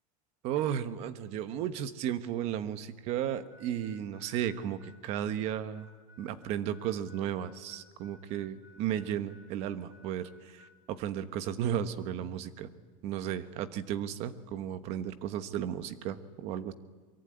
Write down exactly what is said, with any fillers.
Oh, hermano, llevo mucho tiempo en la música y no sé, como que cada día aprendo cosas nuevas, como que me llena el alma poder aprender cosas nuevas sobre la música. No sé, ¿a ti te gusta como aprender cosas de la música o algo así?